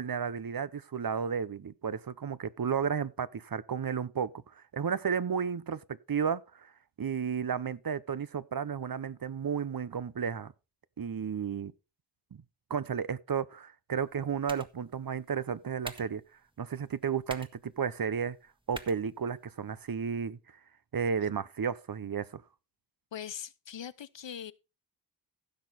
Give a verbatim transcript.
vulnerabilidad y su lado débil. Y por eso como que tú logras empatizar con él un poco. Es una serie muy introspectiva y la mente de Tony Soprano es una mente muy, muy compleja. Y, cónchale, esto creo que es uno de los puntos más interesantes de la serie. No sé si a ti te gustan este tipo de series o películas que son así eh, de mafiosos y eso. Pues fíjate que